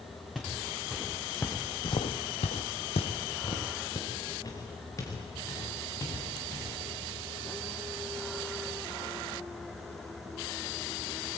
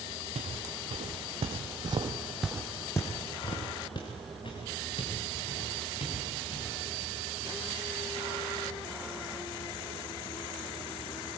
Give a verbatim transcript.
(no speech)